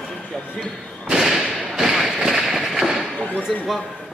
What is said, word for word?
表情。中国真花。